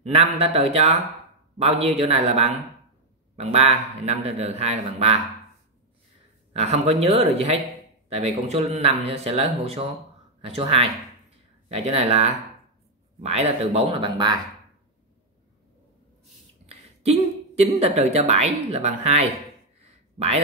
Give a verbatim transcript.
năm ta trừ cho bao nhiêu chỗ này là bằng bằng ba, năm ta trừ hai là bằng ba. À, không có nhớ được gì hết, tại vì con số năm sẽ lớn hơn số à, số hai. Rồi chỗ này là bảy ta trừ bốn là bằng ba. chín, chín ta trừ cho bảy là bằng hai. bảy